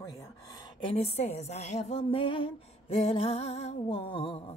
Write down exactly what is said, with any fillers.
prayer. And it says, I have a man that I want.